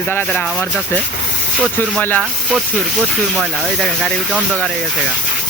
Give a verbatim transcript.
দাঁড়ায় দাঁড়া আমার কাছে প্রচুর ময়লা, প্রচুর প্রচুর ময়লা। ওই দেখেন গাড়ি উঠে অন্ধকার হয়ে গেছে।